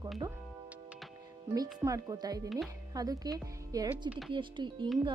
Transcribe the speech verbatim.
ಹಾಕ್ಕೊಂಡು ಮಿಕ್ಸ್ ಮಾಡ್ಕೋತಾ ಇದ್ದೀನಿ. ಅದಕ್ಕೆ ಎರಡು ಚಿಟಿಕೆಯಷ್ಟು ಹಿಂಗ